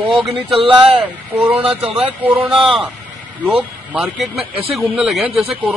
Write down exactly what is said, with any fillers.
Fog नहीं चल रहा है, कोरोना चल रहा है। कोरोना लोग मार्केट में ऐसे घूमने लगे हैं जैसे कोरोना